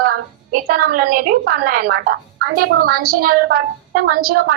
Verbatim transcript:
విత్తనములు అనేవి పన్నాయి అన్నమాట. అంటే ఇప్పుడు మంచి నెలలు పడితే మంచిగా